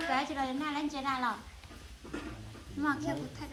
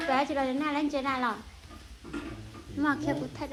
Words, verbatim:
patch ला देना lunch ना ला मां क्या कुत्ता